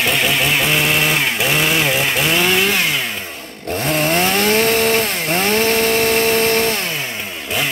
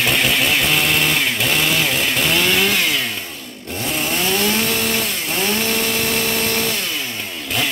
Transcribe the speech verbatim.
(no speech)